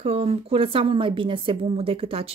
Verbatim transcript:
că curăța mult mai bine sebumul decât acesta.